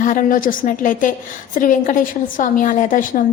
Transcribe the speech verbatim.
హారంలో చూసినట్లయితే శ్రీ వెంకటేశ్వర స్వామి ఆలయ దర్శనం